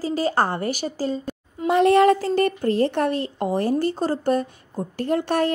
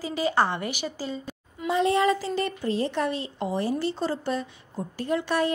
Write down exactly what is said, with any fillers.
ത്തിന്റെ ആവേശത്തിൽ മലയാളത്തിന്റെ പ്രിയ കവി ഒ എൻ വി കുറുപ്പ് കുട്ടികൾക്കായി